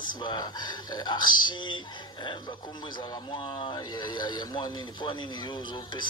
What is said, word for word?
ba archi ba kombo za moi ya ya moi nini po nini yozo pesa